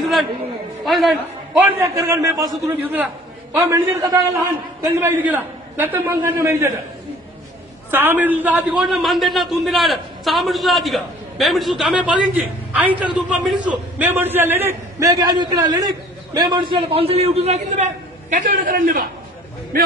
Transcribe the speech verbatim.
कोण ट्रॅक्टर मी पासून तुम्ही घेतला मॅनेजर कसा लहान त्यांनी माहिती केला त्यात माणसांनी मॅनेजर सहा मिनिट आधी कोण मान देणार तुंदिनाड सहा मिनिट आधी का మే మినిట్స్ కామే పాలించి ఆయన దుప్ప మినిట్స్ మే మనుషుల లేడెక్ మే గాని ఇక్కడ లేడెక్ మే మనుషుల కౌన్సిల్ యూట్యూబ్ రాకింది మే కేటడ కరండి బా